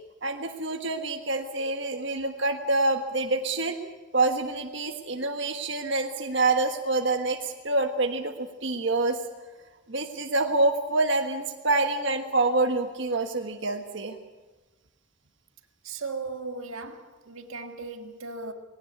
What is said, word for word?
And the future, we can say, we, we look at the prediction, possibilities, innovation, and scenarios for the next uh, twenty to fifty years, which is a hopeful and inspiring and forward looking, also, we can say. So, yeah, we can take the